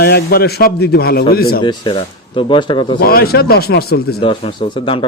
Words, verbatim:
একবারে সব দিতে ভালো বুঝেছো। তো বয়সটা কত? বয়সটা দশ মাস চলতেছে। দশ মাস চলছে। দামটা